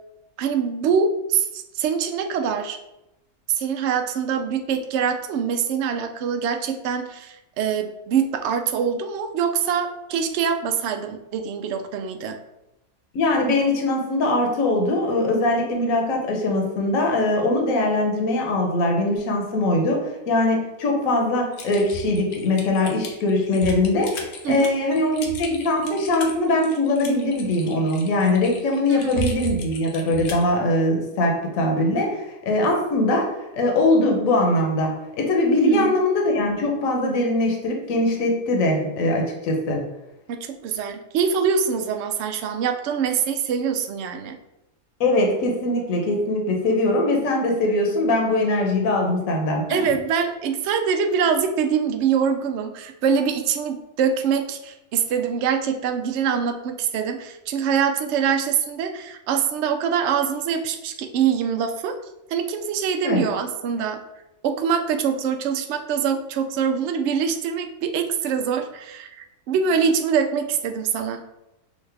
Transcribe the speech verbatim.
Hani, bu s senin için ne kadar senin hayatında büyük bir etki yarattı mı? Mesleğinle alakalı gerçekten, eee, büyük bir artı oldu mu yoksa "Keşke yapmasaydım." dediğin bir nokta mıydı? Yani, benim için aslında artı oldu. Iıı, özellikle mülakat aşamasında, eee, onu değerlendirmeye aldılar. Benim şansım oydu. Yani, çok fazla, eee, kişiydik mesela iş görüşmelerinde. Hı hı. Eee, hani, o yüksek lisansın şansını ben kullanabildim diyeyim onu. Yani, reklamını yapabildim diyeyim ya da böyle daha, eee, sert bir tabirle. Eee, aslında, eee, oldu bu anlamda. E, tabii bilgi Hımm. anlamında da yani çok fazla derinleştirip genişletti de, eee, açıkçası. A, çok güzel. Keyif alıyorsun o zaman sen şu an. Yaptığın mesleği seviyorsun yani. Evet, kesinlikle, kesinlikle seviyorum ve sen de seviyorsun. Ben bu enerjiyi de aldım senden. Evet, ben, eee, sadece birazcık dediğim gibi yorgunum. Böyle bir içimi dökmek istedim. Gerçekten birine anlatmak istedim. Çünkü hayatın telaşesinde aslında o kadar ağzımıza yapışmış ki "İyiyim." lafı. Hani, kimse şey demiyor Evet. aslında, okumak da çok zor, çalışmak da zo çok zor. Bunları birleştirmek bir ekstra zor. Bir böyle içimi dökmek istedim sana.